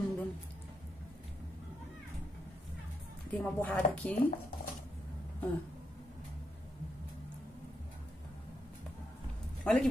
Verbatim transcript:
Tem uma borrada aqui. Ó. Olha que